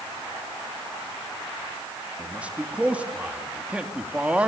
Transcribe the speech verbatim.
There must be close by. It can't be far.